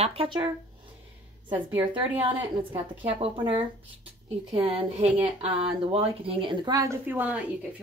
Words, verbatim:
snap catcher. It says Beer thirty on it, and it's got the cap opener. You can hang it on the wall. You can hang it in the garage if you want. You can, if you